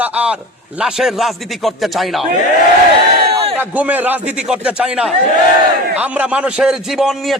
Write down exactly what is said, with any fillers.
আর লাশের রাজনীতি করতে চাই না, আমরা গুমের রাজনীতি করতে চাই না, আমরা মানুষের জীবন নিয়ে